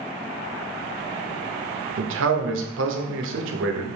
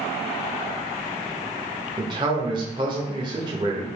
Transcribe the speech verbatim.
The town is pleasantly situated.